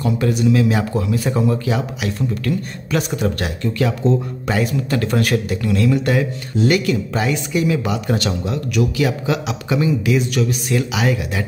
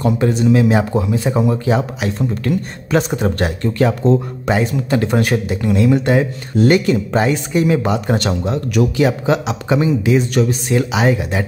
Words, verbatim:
Comparison में मैं आपको हमेशा कहूँगा कि आप आईफोन फिफ्टीन प्लस की तरफ जाए, क्योंकि आपको प्राइस में इतना डिफरेंशिएट देखने को नहीं मिलता है। लेकिन प्राइस की मैं बात करना चाहूँगा, जो कि आपका अपकमिंग डेज जो भी सेल आएगा दैट